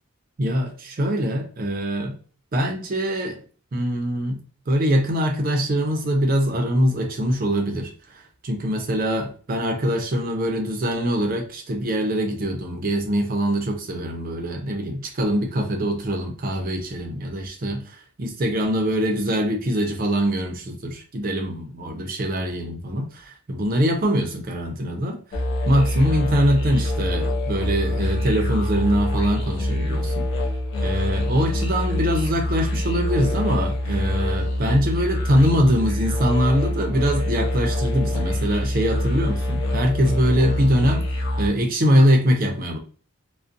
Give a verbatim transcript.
Ya şöyle, e, bence hmm, böyle yakın arkadaşlarımızla biraz aramız açılmış olabilir. Çünkü mesela ben arkadaşlarımla böyle düzenli olarak işte bir yerlere gidiyordum. Gezmeyi falan da çok severim böyle. Ne bileyim çıkalım bir kafede oturalım, kahve içelim ya da işte Instagram'da böyle güzel bir pizzacı falan görmüşüzdür. Gidelim orada bir şeyler yiyelim falan. Bunları yapamıyorsun karantinada. Maksimum internetten işte böyle e, telefon üzerinden falan konuşabiliyorsun. E, o açıdan biraz uzaklaşmış olabiliriz ama e, bence böyle tanımadığımız insanlarla da biraz yaklaştırdı bizi. Mesela şeyi hatırlıyor musun? Herkes böyle bir dönem e, ekşi mayalı ekmek yapmaya